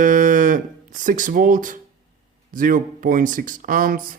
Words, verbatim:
uh, six volt, zero point six amps,